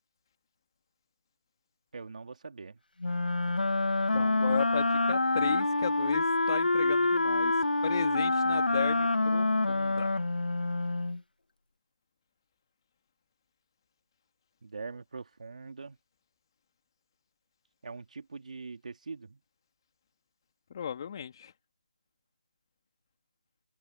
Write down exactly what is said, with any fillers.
Eu não vou saber. Então, bora pra dica três, que a dois tá entregando demais. Presente na derme profunda. Derme profunda. É um tipo de tecido? Provavelmente.